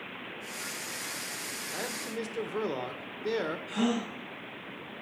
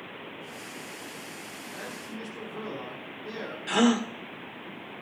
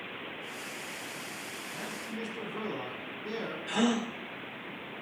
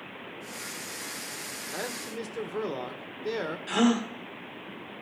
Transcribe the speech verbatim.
As to Mister Verloc, there...